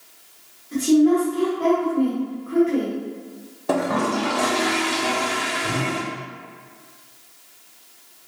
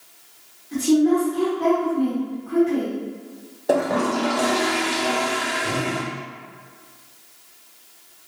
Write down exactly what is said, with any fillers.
But you must get back with me, quickly.